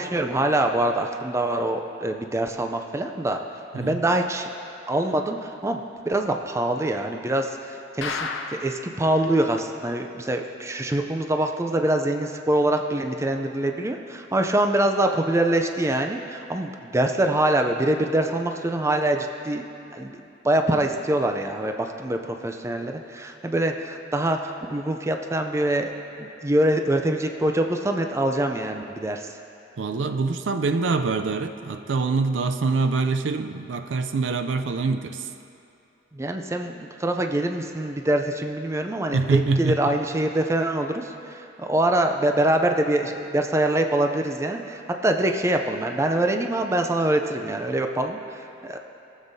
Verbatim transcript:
düşünüyorum hâlâ bu arada aklımda var o, eee, bir ders almak falan da. Hı Hani, hı. ben daha hiç almadım ama biraz da pahalı ya. Hani, biraz tenisin eski pahalılığı yok aslında. Hani, mesela şu çocukluğumuzda baktığımızda biraz zengin spor olarak bile nitelendirilebiliyor ama şu an biraz daha popülerleşti yani. Ama dersler hâlâ böyle bire bir ders almak istiyorsan hâlâ ciddi, hani, bayağı para istiyorlar ya. Böyle baktım böyle profesyonellere. Hani, böyle daha uygun fiyatlı falan böyle iyi öğre öğretebilecek bir hoca bulursam net alacağım yani bir ders. Vallahi bulursan beni de haberdar et. Hatta olmadı daha sonra haberleşelim. Bakarsın beraber falan gideriz. Yani sen bu tarafa gelir misin bir ders için bilmiyorum ama hani denk gelir aynı şehirde falan oluruz. O ara be beraber de bir ders ayarlayıp alabiliriz yani. Hatta direkt şey yapalım, yani ben öğreneyim abi ben sana öğretirim yani öyle yapalım.